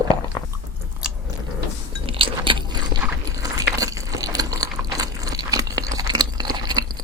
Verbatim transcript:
(no speech)